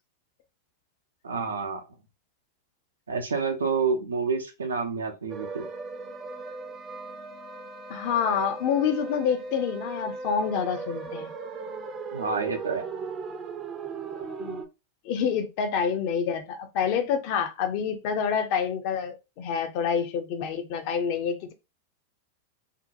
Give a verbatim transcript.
हाँ, ऐसे में तो मूवीज के नाम याद नहीं रहते। हाँ, मूवीज उतना देखते नहीं ना यार, सॉन्ग ज्यादा सुनते हैं। हाँ ये तो है। इतना टाइम नहीं रहता, पहले तो था, अभी इतना थोड़ा टाइम का है, थोड़ा इशू कि भाई इतना टाइम नहीं है कि